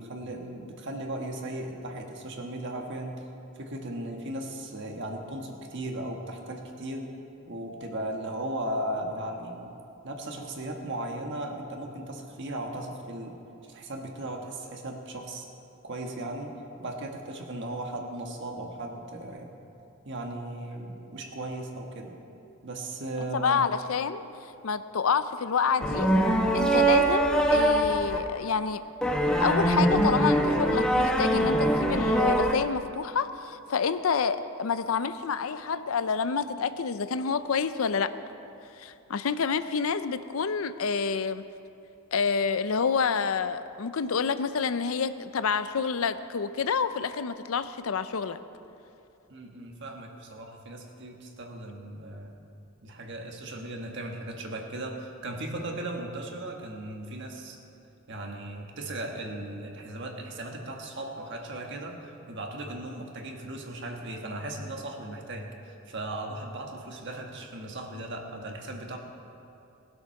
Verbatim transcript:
بتخلي بتخلي رأيي سيء ناحية السوشيال ميديا حرفيا. فكرة إن في ناس يعني بتنصب كتير أو بتحتال كتير، وبتبقى اللي هو يعني لابسة شخصيات معينة أنت ممكن تثق فيها أو تثق في ال- في الحساب بتاعه وتحس حساب شخص كويس يعني. بعد كده تكتشف إن هو حد نصاب أو حد يعني مش كويس أو كده. بس انت بقى علشان ما تقعش في الوقعة دي انت لازم آه، يعني اول حاجة طالما انت شغلك محتاج ان انت تسيب الرسائل مفتوحة، فانت ما تتعاملش مع اي حد الا لما تتأكد اذا كان هو كويس ولا لا. عشان كمان في ناس بتكون آه، آه، اللي هو ممكن تقولك مثلا ان هي تبع شغلك وكده، وفي الاخر ما تطلعش تبع شغلك. م- م، فاهمك بصراحة. في ناس كتير بتستخدم آه، الحاجات السوشيال ميديا إنها تعمل حاجات شبه كده. كان في فترة كده منتشرة، كان في ناس يعني بتسرق ال- الحسابات الحسابات بتاعت أصحابها وحاجات شبه كده، ويبعتوا لك إنهم محتاجين فلوس ومش عارف إيه. فأنا حاسس إن ده صاحبي محتاج، فأروح أبعت له فلوس، في الآخر أكتشف إن صاحبي ده لأ، ده الحساب بتاعه.